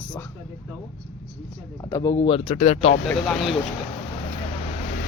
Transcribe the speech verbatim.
आता बघू वरचं त्याचा टॉप चांगली गोष्ट.